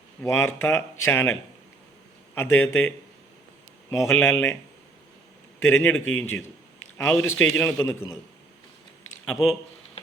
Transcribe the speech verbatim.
വാർത്താ ചാനൽ അദ്ദേഹത്തെ മോഹൻലാലിനെ തിരഞ്ഞെടുക്കുകയും ചെയ്തു. ആ ഒരു സ്റ്റേജിലാണ് ഇപ്പോൾ നിൽക്കുന്നത്. അപ്പോൾ